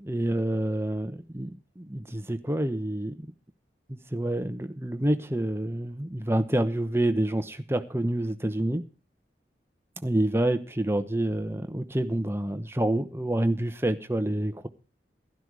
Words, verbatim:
Et heu, il il disait quoi? Il il disait ouais, le le mec, heu, il va interviewer des gens super connus aux États-Unis et il va et puis il leur dit, heu: «OK, bon, ben», genre Wa Warren Buffett, tu vois? Les gros